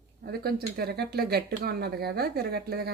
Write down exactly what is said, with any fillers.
అది కొంచెం తిరగట్లేదు, గట్టిగా ఉన్నది కదా, తిరగట్లేదు.